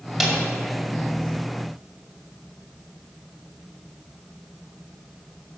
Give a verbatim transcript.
(no speech)